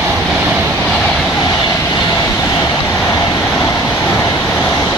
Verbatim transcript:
(no speech)